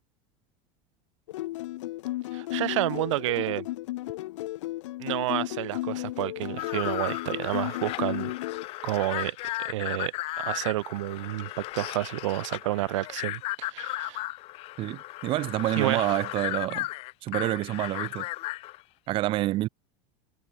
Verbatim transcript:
Yaya me pregunta que no hacen las cosas porque le escriben una buena historia, nada más buscan como eh, eh, hacer como un impacto fácil, como sacar una reacción. Sí. Igual se están Y poniendo bueno, moda esto de los superhéroes que son malos, ¿viste? Acá también.